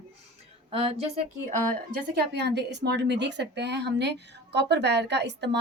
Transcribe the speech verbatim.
अ, जैसे कि अ, जैसे कि आप यहाँ दे इस मॉडल में देख सकते हैं, हमने कॉपर वायर का इस्तेमाल